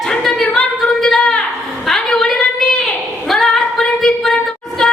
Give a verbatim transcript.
छंद निर्माण करून दिला आणि वडिलांनी मला आजपर्यंत इथपर्यंत